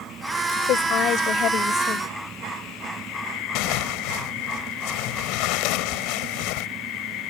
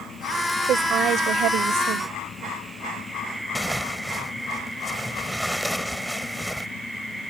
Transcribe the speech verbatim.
His eyes were heavy with sleep.